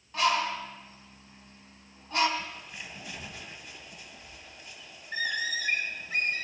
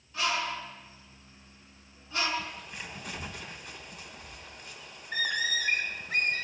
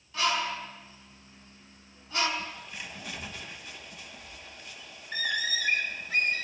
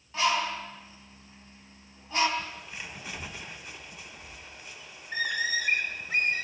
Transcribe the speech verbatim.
(no speech)